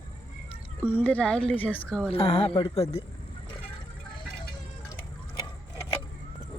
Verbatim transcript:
ముందు రాయలు తీసేసుకోవాలి. పడిపోద్ది.